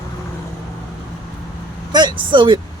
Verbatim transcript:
cái service